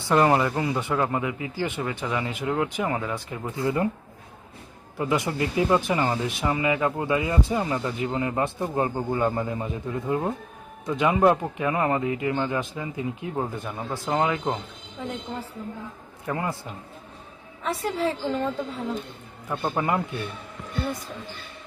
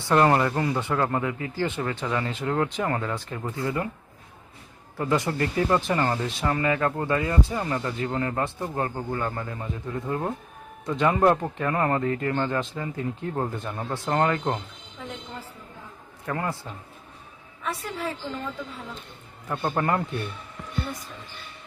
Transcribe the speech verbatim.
আসসালামু আলাইকুম দর্শক, আপনাদের প্রীতীয় শুভেচ্ছা জানিয়ে শুরু করছি আমাদের আজকের প্রতিবেদন। তো দর্শক, দেখতেই পাচ্ছেন আমাদের সামনে এক আপু দাঁড়িয়ে আছে। আমরা তার জীবনের বাস্তব গল্পগুলো আপনাদের মাঝে তুলে ধরবো। তো জানবো আপু কেন আমাদের ইউটিউবের মাঝে আসলেন, তিনি কি বলতে চান। আসসালামু আলাইকুম। ওয়ালাইকুম আসসালাম। কেমন আছেন? আছে ভাই, কোনো মতো ভালো। তার পাপার নাম কি? নুসরাত।